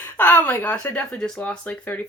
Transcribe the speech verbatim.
Oh my gosh, I definitely just lost like thirty